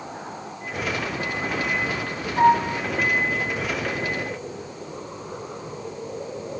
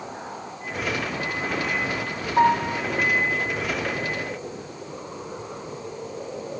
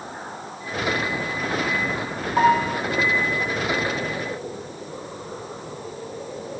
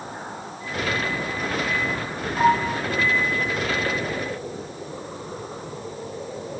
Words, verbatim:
(no speech)